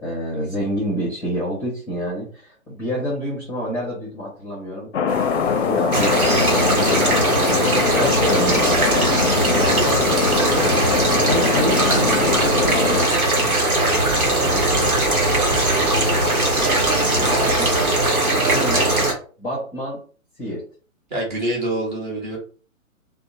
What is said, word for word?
e, zengin bir şeyi olduğu için yani. Bir yerden duymuştum ama nerede duydum hatırlamıyorum. Batman, Siirt. Yani Güneydoğu olduğunu biliyorum.